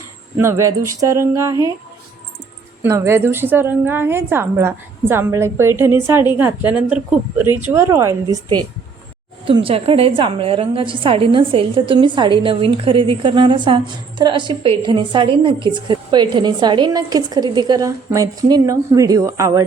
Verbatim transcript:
नवव्या दिवशीचा रंग आहे नवव्या दिवशीचा रंग आहे जांभळा. जांभळा पैठणी साडी घातल्यानंतर खूप रिच व रॉयल दिसते. तुमच्याकडे जांभळ्या रंगाची साडी नसेल तर तुम्ही साडी नवीन खरेदी करणार असाल तर अशी पैठणी साडी नक्कीच खरेदी पैठणी साडी नक्कीच खरेदी करा. मैत्रिणींनो, व्हिडिओ आवड